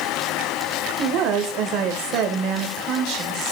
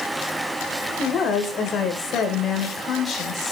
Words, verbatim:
He was, as I have said, a man of conscience.